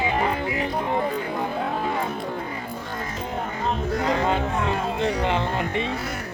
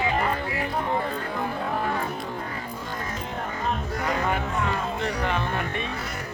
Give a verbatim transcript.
Alhamdulillah,